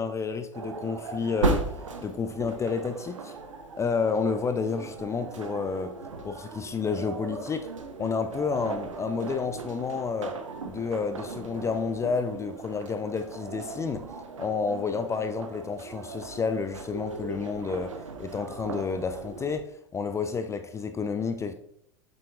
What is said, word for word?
un réel risque de conflit, euh, de conflit interétatique. Euh, on le voit d'ailleurs justement pour, euh, pour ceux qui suivent la géopolitique. On a un peu un, un modèle en ce moment euh, de, euh, de Seconde Guerre mondiale ou de Première Guerre mondiale qui se dessine, en voyant par exemple les tensions sociales justement que le monde est en train de, d'affronter. On le voit aussi avec la crise économique